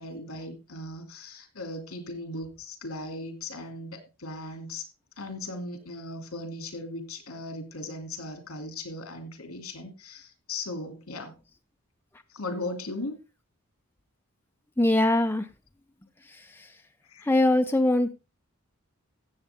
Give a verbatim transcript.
by uh, uh, keeping books, lights, and plants, and some uh, furniture which uh, represents our culture and tradition. So, yeah. What about you? Yeah, I also want